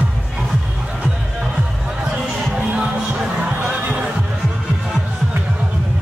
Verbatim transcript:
(no speech)